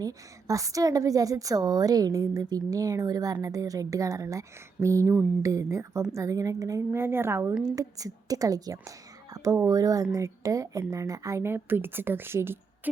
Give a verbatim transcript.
First കണ്ടപ്പോൾ വിചാരിച്ചത് ചോരയാണ് എന്ന്. പിന്നെയാണ് ഒരു പറഞ്ഞത് റെഡ് കളറുള്ള മീനും ഉണ്ട് എന്ന്. അപ്പം അതിങ്ങനെ ഇങ്ങനെ ഇങ്ങനെ റൗണ്ട് ചുറ്റി കളിക്കുക. അപ്പോൾ ഓരോ വന്നിട്ട് എന്താണ് അതിനെ പിടിച്ചിട്ടൊക്കെ ശരിക്കും